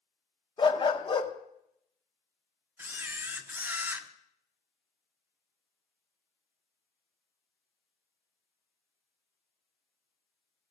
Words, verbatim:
(no speech)